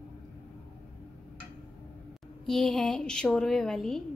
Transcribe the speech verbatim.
ये है शोरवे वाली